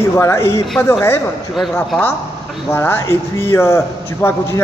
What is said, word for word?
Voilà, et pas de rêve, tu rêveras pas. Voilà, et puis euh, tu pourras continuer